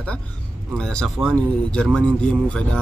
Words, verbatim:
Safwan Jarmaniin deemuu fedha.